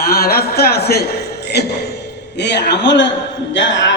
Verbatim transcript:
রাস্তা আছে এই আমল যা